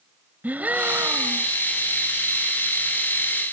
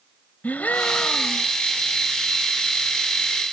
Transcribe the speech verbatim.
(no speech)